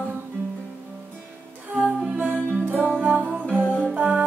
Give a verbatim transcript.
他们都老了吧？